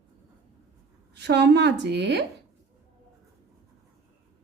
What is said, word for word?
সমাজে